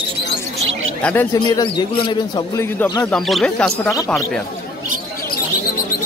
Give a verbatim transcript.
Adult semi adult যেগুলো নেবেন সবগুলোই কিন্তু আপনার দাম পড়বে চারশো টাকা পার পেয়ার।